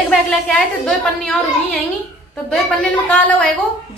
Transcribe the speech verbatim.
एक बैग लेके आए थे, दो पन्नी और हुई आएंगी तो दो पन्ने में का लो एगो